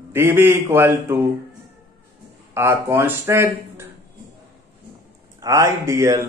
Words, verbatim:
dB equal to a constant ideal